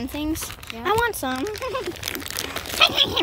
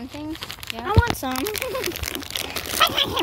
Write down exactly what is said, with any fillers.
things. Yeah. I want some.